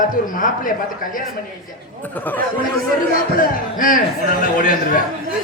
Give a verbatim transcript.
பார்த்து ஒரு மாப்பிள்ளைய பார்த்து கல்யாணம் பண்ணி வைக்க ஓடி வந்துருவேன்.